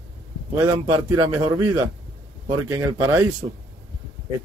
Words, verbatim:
puedan partir a mejor vida, porque en el paraíso